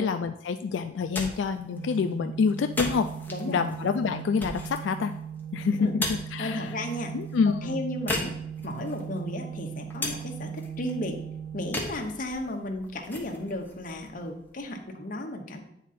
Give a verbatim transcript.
là mình sẽ dành thời gian cho những cái điều mà mình yêu thích, đúng không? Đúng rồi. Đối với bạn có nghĩa là đọc sách hả ta? Thật ra nha, ừ. theo như mình, mỗi một người á, thì sẽ có một cái sở thích riêng biệt, miễn làm sao mà mình cảm nhận được là ừ cái hoạt động đó mình cảm